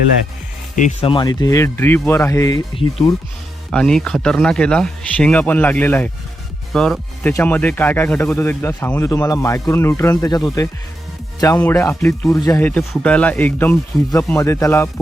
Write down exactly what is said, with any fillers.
आहे एक समान. इथे हे ड्रीपवर आहे ही तूर आणि खतरनाक याला शेंगा पण लागलेला आहे. तर त्याच्यामध्ये काय काय घटक होते एकदा सांगून देतो तुम्हाला. मायक्रो न्यूट्रन त्याच्यात होते, त्यामुळे आपली तूर जी आहे ते फुटायला एकदम हिजपमध्ये त्याला